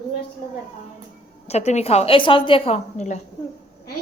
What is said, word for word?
আচ্ছা তুমি খাও, এই সস দিয়ে খাও নিলে।